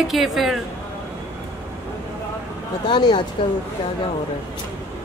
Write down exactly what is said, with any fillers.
कि फिर पता नहीं आजकल क्या क्या हो रहा है।